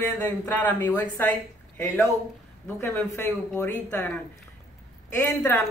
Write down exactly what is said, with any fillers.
de entrar a mi website, hello, búsquenme en Facebook, por Instagram, entra